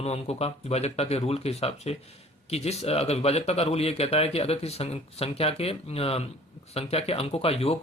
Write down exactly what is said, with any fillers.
दोनों अंकों का विभाजकता के रूल के हिसाब से कि जिस अगर विभाजकता का रूल ये कहता है कि अगर किसी संख्या के संख्या के अंकों का योग